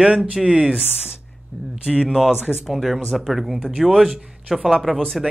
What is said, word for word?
E antes de nós respondermos a pergunta de hoje, deixa eu falar para você da